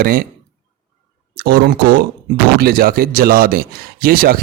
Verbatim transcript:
करें और उनको दूर ले जाके जला दें। ये शाखें